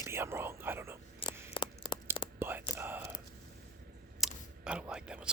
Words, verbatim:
Maybe I'm wrong. I don't know. But uh, I don't like that one.